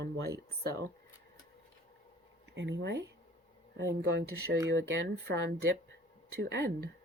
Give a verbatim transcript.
on white. So anyway, I'm going to show you again from dip to end.